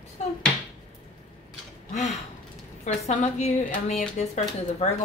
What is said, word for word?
So, wow. For some of you, I mean, if this person is a Virgo